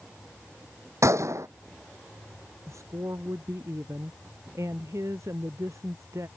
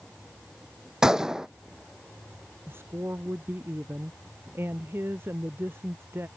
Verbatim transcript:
The score would be even, and his and the distance deck